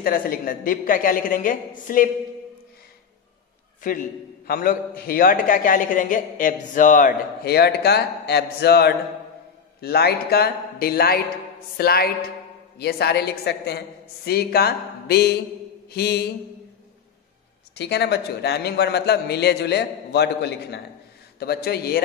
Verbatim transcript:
तरह से लिखना, डिप का क्या लिख देंगे, स्लिप। फिर हम लोग हेयर्ड का क्या लिख देंगे, एब्जर्ड, हेयर्ड का एब्जर्ड, लाइट का डिलाइट, स्लाइट, ये सारे लिख सकते हैं। सी का बी, ही, ठीक है ना बच्चों। राइमिंग वर्ड मतलब मिले जुले वर्ड को लिखना है। तो बच्चों ये